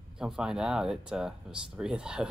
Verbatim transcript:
Come find out, it, uh, it was three of those.